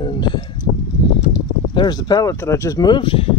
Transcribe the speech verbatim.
And there's the pallet that I just moved.